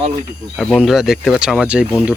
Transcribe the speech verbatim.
আর বন্ধুরা দেখতে পাচ্ছ আমার যে বন্ধু